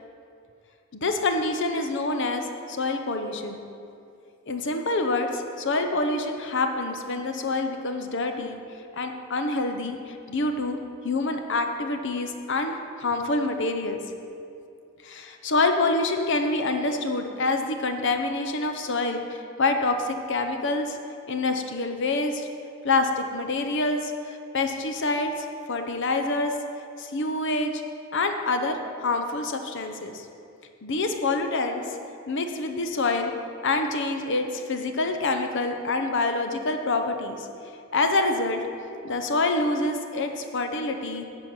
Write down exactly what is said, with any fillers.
This condition is known as soil pollution. In simple words, soil pollution happens when the soil becomes dirty and unhealthy due to human activities and harmful materials. Soil pollution can be understood as the contamination of soil by toxic chemicals, industrial waste, plastic materials, pesticides, fertilizers, sewage, and other harmful substances. These pollutants mix with the soil and change its physical, chemical, and biological properties. As a result, the soil loses its fertility